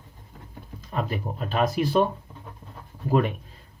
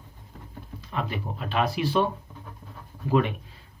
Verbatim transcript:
अब देखो अट्ठासी सौ गुणे